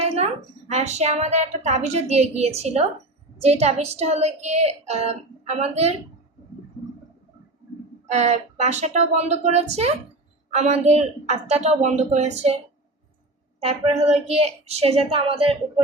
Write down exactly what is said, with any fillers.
চাইলাম আর সে আমাদের একটা তাবিজও দিয়ে গিয়েছিল, যে তাবিজটা হলো গিয়ে আমাদের বাসাটাও বন্ধ করেছে, আমাদের আত্মাটাও বন্ধ করেছে। তারপরে হলো গিয়ে সে যাতে আমাদের উপর